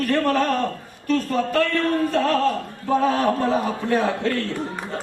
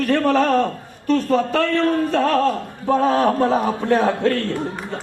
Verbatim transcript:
तुझे मला तू स्वतः येऊन जा बाळा, मला आपल्या घरी घेऊन जा.